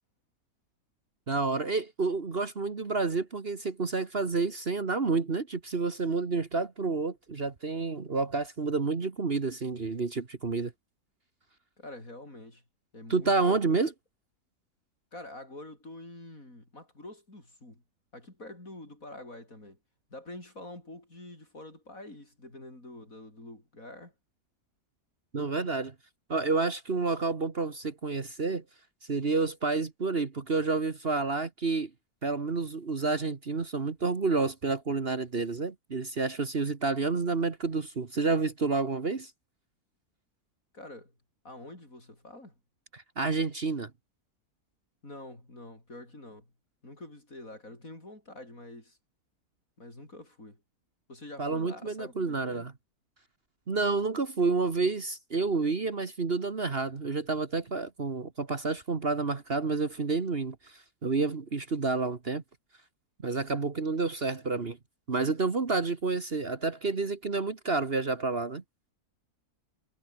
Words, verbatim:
Da hora. E, eu gosto muito do Brasil porque você consegue fazer isso sem andar muito, né? Tipo, se você muda de um estado para o outro, já tem locais que muda muito de comida, assim, de, de tipo de comida. Cara, realmente. É Tu tá muito onde bom. mesmo? Cara, agora eu tô em Mato Grosso do Sul, aqui perto do, do Paraguai também. Dá pra gente falar um pouco de, de fora do país, dependendo do, do, do lugar. Não, verdade. Ó, eu acho que um local bom para você conhecer seria os países por aí, porque eu já ouvi falar que, pelo menos, os argentinos são muito orgulhosos pela culinária deles, né? Eles se acham assim os italianos da América do Sul. Você já visitou lá alguma vez? Cara, aonde você fala? Argentina. Não, não, pior que não. Nunca visitei lá, cara. Eu tenho vontade, mas, mas nunca fui. Você já Falam foi muito lá? bem da Sabe como é que culinária é? lá. Não, nunca fui. Uma vez eu ia, mas findou dando errado. Eu já estava até com a, com, com a passagem comprada marcada, mas eu findei não indo. Eu ia estudar lá um tempo, mas acabou que não deu certo para mim. Mas eu tenho vontade de conhecer, até porque dizem que não é muito caro viajar para lá, né?